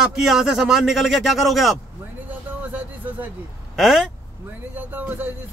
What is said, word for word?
आपकी यहाँ से सामान निकल गया, क्या करोगे आप? मैं नहीं जाता हूँ सोसाइटी। है मैं नहीं जाता हूँ